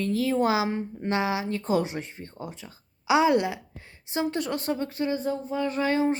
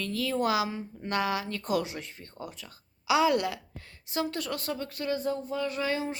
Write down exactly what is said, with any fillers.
zmieniłam na niekorzyść w ich oczach. Ale są też osoby, które zauważają,